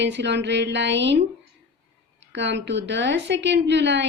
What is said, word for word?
pencil on red line, come to the second blue line.